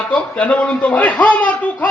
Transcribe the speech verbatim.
তো কেন বলুন তো ভাই? আমার দুঃখ